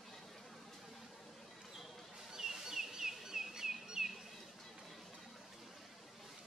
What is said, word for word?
(no speech)